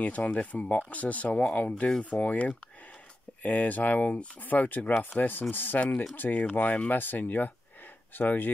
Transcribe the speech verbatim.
it on different boxes. So what I'll do for you is I will photograph this and send it to you via messenger, so as you